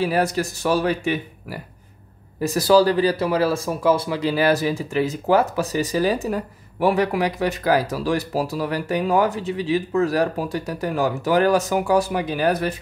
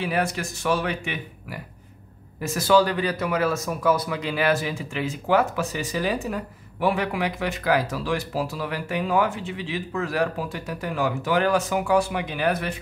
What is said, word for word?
magnésio que esse solo vai ter, né? Esse solo deveria ter uma relação cálcio-magnésio entre três e quatro para ser excelente, né? Vamos ver como é que vai ficar. Então, dois vírgula noventa e nove dividido por zero vírgula oitenta e nove. Então, a relação cálcio-magnésio vai ficar